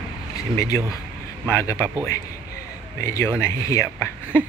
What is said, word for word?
Kasi medyo maaga pa po eh. Medyo nahihiya pa.